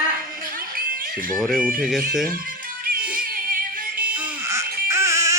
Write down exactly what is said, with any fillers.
ভোরে উঠে গেছে।